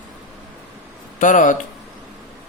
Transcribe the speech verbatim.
તરત